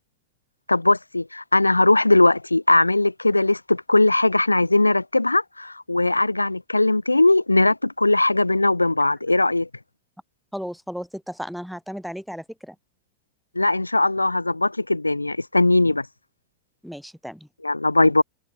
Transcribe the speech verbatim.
طب بصي، انا هروح دلوقتي اعمل لك كده ليست بكل حاجة احنا عايزين نرتبها، وارجع نتكلم تاني نرتب كل حاجة بينا وبين بعض. ايه رأيك؟ خلاص خلاص اتفقنا، انا هعتمد عليك على فكرة. لا ان شاء الله هظبط لك الدنيا، استنيني بس. ماشي تمام. يلا باي باي.